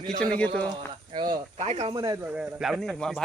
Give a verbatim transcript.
kitchen घेतो काय काम नाही बघायला लावणी